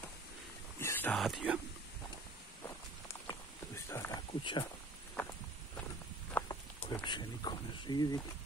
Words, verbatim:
stadio. Tu je stara kuća koja više niko ne živi.